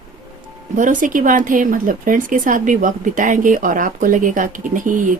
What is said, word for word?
भरोसे की बात है, मतलब फ्रेंड्स के साथ भी वक्त बिताएंगे और आपको लगेगा कि नहीं ये